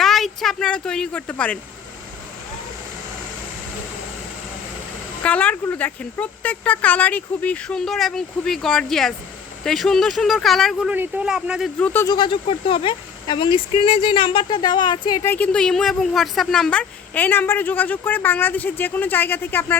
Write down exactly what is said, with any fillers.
যা ইচ্ছা আপনারা তৈরি করতে পারেন। কালারগুলো দেখেন, প্রত্যেকটা কালারই খুবই সুন্দর এবং খুবই গর্জিয়াস। তো এই সুন্দর সুন্দর কালারগুলো নিতে হলে আপনাদের দ্রুত যোগাযোগ করতে হবে এবং স্ক্রিনে যে নাম্বারটা দেওয়া আছে এটাই কিন্তু ইমো এবং হোয়াটসঅ্যাপ নাম্বার। এই নাম্বারে যোগাযোগ করে বাংলাদেশের যে কোনো জায়গা থেকে আপনারা